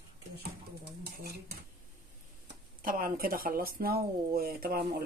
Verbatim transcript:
كده شكله وبعدين فاضي. طبعا كده خلصنا، وطبعا